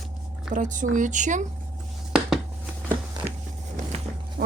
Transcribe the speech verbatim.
працюючи.